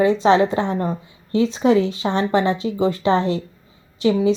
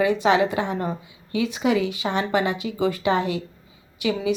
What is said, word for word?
कडे चालत राहणं हीच खरी शहाणपणाची गोष्ट आहे. चिमणी